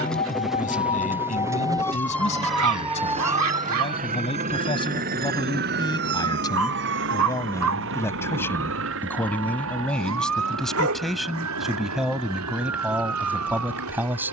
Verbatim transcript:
The present day in England is Missus Ireton, the wife of the late Professor W E Ireton, a well-known electrician, accordingly arranged that the disputation should be held in the great hall of the public palace